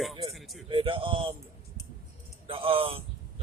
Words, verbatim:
Hey, the um, the uh.